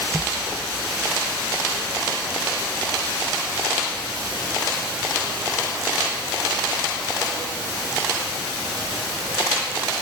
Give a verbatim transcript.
(no speech)